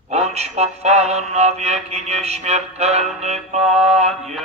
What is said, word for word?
Bądź pochwalony na wieki nieśmiertelny, Panie.